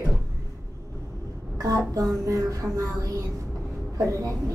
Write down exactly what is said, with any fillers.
Got bone marrow from Ellie and put it in me.